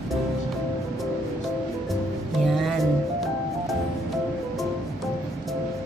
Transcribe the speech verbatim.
Yan.